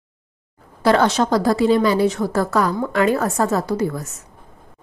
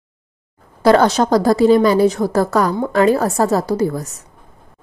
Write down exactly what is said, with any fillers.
तर अशा पद्धतीने मॅनेज होतं काम आणि असा जातो दिवस.